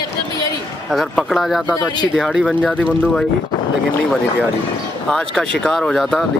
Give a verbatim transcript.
अगर पकड़ा जाता तो अच्छी दिहाड़ी बन जाती बंधु भाई की, लेकिन नहीं बनी दिहाड़ी। आज का शिकार हो जाता।